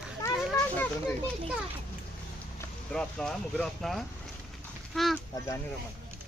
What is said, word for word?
ముగ్గురు వస్తున్నావా ముగ్గురు వస్తున్నావా దాన్ని రమ్మని